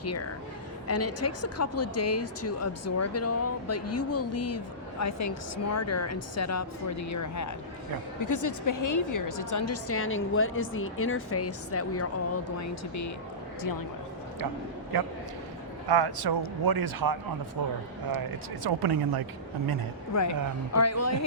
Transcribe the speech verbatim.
here. And it takes a couple of days to absorb it all, but you will leave, I think, smarter and set up for the year ahead. Yeah. Because it's behaviors, it's understanding what is the interface that we are all going to be dealing with. Yeah. Yep. Uh, so what is hot on the floor? Uh, it's it's opening in like a minute. Right. Um, all right. Well, I